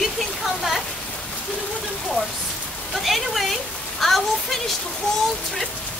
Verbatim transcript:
you can come back to the wooden horse. But anyway, I will finish the whole trip